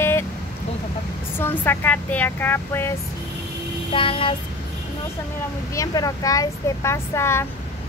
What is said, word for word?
Sonsacate. Acá pues están las, no se mira muy bien, pero acá este pasa